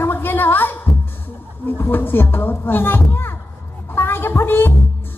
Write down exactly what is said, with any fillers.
เมื่อกี้เลยเฮ้ยไม่คุ้นเสียงรถว่ะยังไงเนี่ยตายกันพอดี